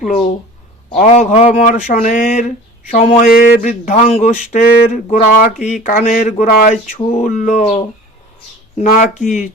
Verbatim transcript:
অঘমর্ষণের সময়ে বৃদ্ধাঙ্গুষ্ঠের গোড়া কি কানের গোড়ায় ছুড়ল নাকি